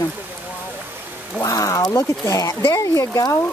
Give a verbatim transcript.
Wow, look at that. There you go.